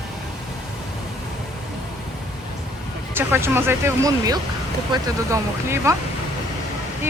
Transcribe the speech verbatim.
Ще хочемо зайти в Мунмілк, купити додому хліба і